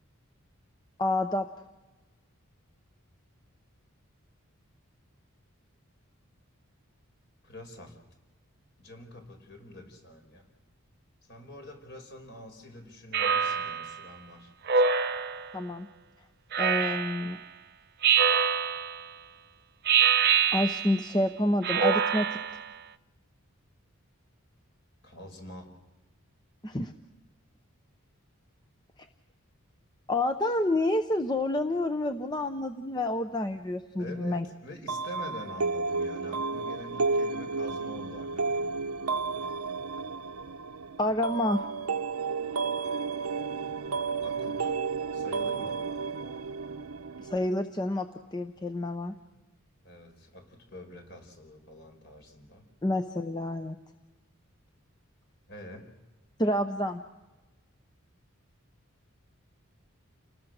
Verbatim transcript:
Adap. Pırasa. Camı kapatıyorum da bir saniye. Sen bu arada pırasanın ağzıyla düşünebilirsin, yani süren var. Tamam. Ee, ay şimdi şey yapamadım. Aritmetik. Kazma. A'dan niyeyse zorlanıyorum ve bunu anladın ve oradan yürüyorsun Evet gibime gitti. ve istemeden anladım, yani aklıma gelen ilk kelime kazma oldu hakikaten. Arama. Akut sayılır mı? Sayılır canım, akut diye bir kelime var. Evet, akut böbrek hastalığı falan tarzında. Mesela evet. E Trabzan.